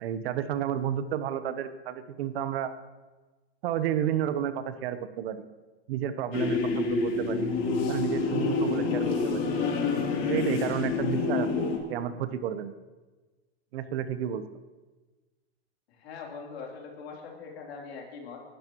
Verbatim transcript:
এই যাদের সঙ্গে আমার বন্ধুত্ব ভালো তাদের তাদেরকে কিন্তু আমরা সহজেই বিভিন্ন রকমের কথা শেয়ার করতে পারি, নিজের প্রবলেমের কথাগুলো বলতে পারি, মানে নিজের সুখ দুঃখগুলো শেয়ার করতে পারি। তো এইটাই কারণ একটা বিশ্বাস আছে যে আমার ক্ষতি করবেন না। তুমি আসলে ঠিকই বলছো। হ্যাঁ বন্ধু, আসলে তোমার সাথে এখানে আমি একই মত।